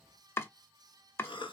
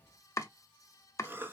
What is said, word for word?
(no speech)